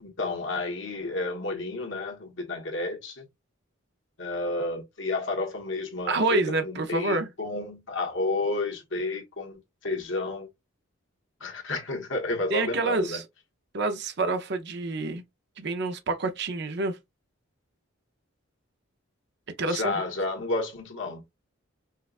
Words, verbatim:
Então, aí é molhinho, né? O vinagrete. Uh, e a farofa mesmo. Arroz, né? Por bacon, favor. Arroz, bacon, feijão. Tem aquelas, né? aquelas farofas de... que vem nos pacotinhos, viu? Aquelas já, são... já. Não gosto muito, não.